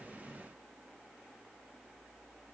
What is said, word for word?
(no speech)